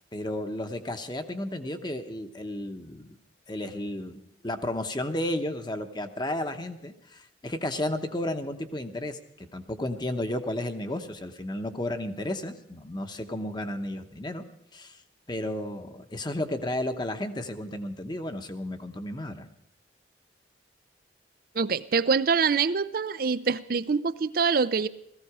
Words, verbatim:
Pero los de Cachea tengo entendido que el, el, el, el, la promoción de ellos, o sea, lo que atrae a la gente, es que Cachea no te cobra ningún tipo de interés, que tampoco entiendo yo cuál es el negocio, o sea, al final no cobran intereses, no, no sé cómo ganan ellos dinero, pero eso es lo que trae loca a la gente, según tengo entendido, bueno, según me contó mi madre. Ok, te cuento la anécdota y te explico un poquito de lo que yo